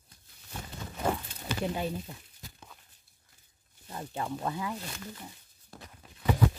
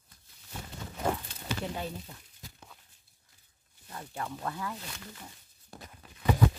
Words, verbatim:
ở trên đây nữa kìa. Rồi trộm quả hái rồi không biết nào.